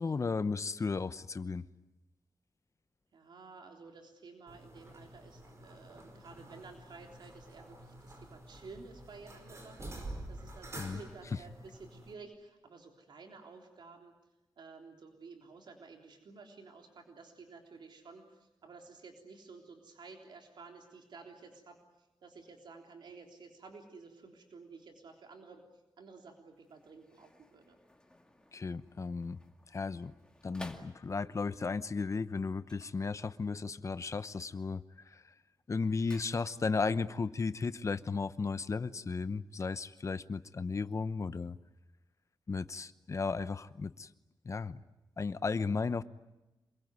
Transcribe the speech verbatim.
Oder müsstest du da auf sie zugehen? Ja, also das Thema in dem Alter ist, äh, grade wenn dann Freizeit ist, eher wirklich das Thema Chillen ist bei ihr angesagt. Das ist natürlich Mhm. dann, äh, 'n bisschen schwierig, aber so kleine Aufgaben, ähm, so wie im Haushalt mal eben die Spülmaschine auspacken, das geht natürlich schon. Aber das ist jetzt nicht so 'n so 'n Zeitersparnis, die ich dadurch jetzt habe, dass ich jetzt sagen kann: „Ey, jetzt jetzt habe ich diese fünf Stunden, die ich jetzt mal für andere andere Sachen wirklich mal dringend brauchen würde.“ Okay, ähm, ja, also, dann bleibt, glaube ich, der einzige Weg, wenn du wirklich mehr schaffen willst, als du grade schaffst, dass du irgendwie es schaffst, deine eigene Produktivität vielleicht noch mal auf 'n neues Level zu heben, sei es vielleicht mit Ernährung oder mit ja, einfach mit ja, allg allgemein auf